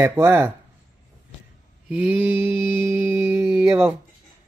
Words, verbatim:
Đẹp quá à. Hi, không?